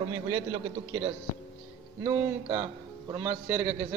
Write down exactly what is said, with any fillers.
mi Julieta, lo que tú quieras. Nunca, por más cerca que sea.